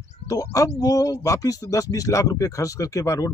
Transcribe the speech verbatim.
तो अब वो वापस दस बीस लाख रुपए खर्च करके वह रोड